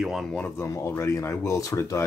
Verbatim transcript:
on one of them already, and I will sort of dive